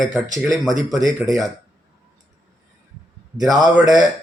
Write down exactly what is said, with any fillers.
கட்சிகளை மதிப்பதே கிடையாது. திராவிட